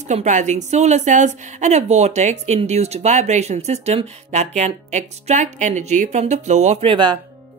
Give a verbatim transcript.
comprising solar cells and a vortex-induced vibration system that can extract energy from the flow of river.